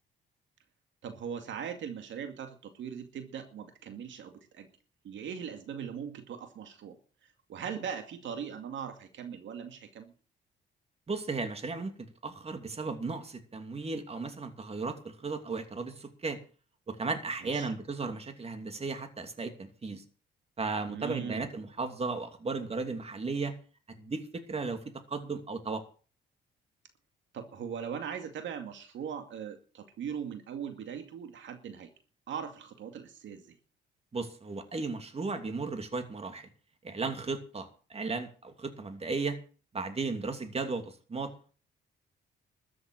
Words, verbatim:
طب هو ساعات المشاريع بتاعة التطوير دي بتبدأ وما بتكمّلش أو بتتأجّل، هي إيه الأسباب اللي ممكن توقّف مشروع؟ وهل بقى في طريقة إن أنا أعرف هيكمّل والّا مش هيكمّل؟ بُص، هي المشاريع ممكن تتأخّر بسبب نقص التمويل أو مثلًا تغيُّرات في الخطط أو اعتراض السُكّان، وكمان أحيانًا ماشي. بتظهر مشاكل هندسية حتى أثناء التنفيذ، فمتابعة بيانات إمم. المحافظة وأخبار الجرايد المحلية هتدّيك فكرة لو في تقدُّم أو توقُّف. طب هو لو أنا عايز أتابع مشروع آآ تطويره من أول بدايته لحد نهايته، أعرف الخطوات الأساسية إزاي؟ بُص، هو أي مشروع بيمُر بشوية مراحل، إعلان خطة إعلان أو خطة مبدئية، بعدين دراسة جدوى وتصميمات